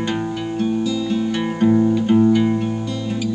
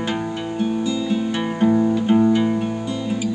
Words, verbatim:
(no speech)